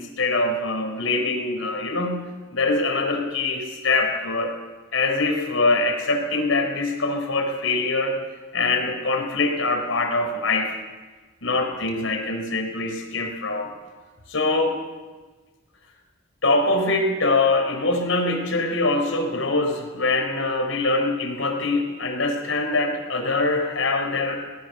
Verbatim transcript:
instead of uh, blaming. Uh, you know, there is another key step, uh, as if uh, accepting that discomfort, failure, and conflict are part of life, not things I can say to escape from. So, top of it, uh, emotional maturity also grows when uh, we learn empathy, understand that other have their